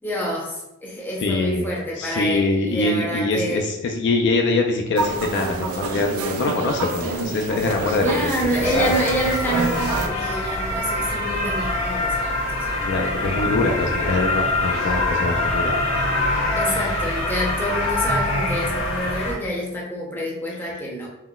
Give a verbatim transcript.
Dios, e eso es muy Sí, fuerte para él, sí, y y, de él, verdad y, es, que es, es- y y ella, ella ni siquiera siente nada, ¿no? No, ella no, no lo conoce, pues, ¿no? Es, es enamora de la claro, música, ella no ella no está en un mundo que ella no es extremadamente vulnerable, ¿sabes? claro, es muy dura, entonces a él no, no está empezando a mirar. Exacto, y ya todo el mundo sabe como que esa es verdadera y ya ella está como predispuesta a que no.